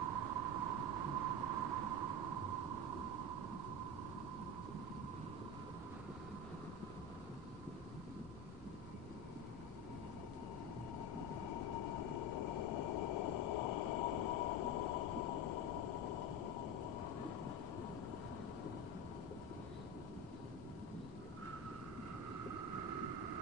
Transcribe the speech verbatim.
(no speech)